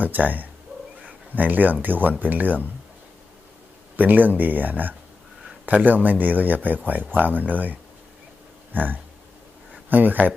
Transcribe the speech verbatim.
เข้าใจในเรื่องที่ควรเป็นเรื่องเป็นเรื่องดีอะนะถ้าเรื่องไม่ดีก็อย่าไปไขว่คว้ามันเลยนะไม่มีใคร